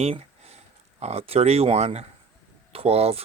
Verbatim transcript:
thirty-one twelve